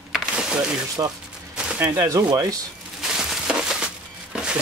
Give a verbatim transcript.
that usual stuff. And as always,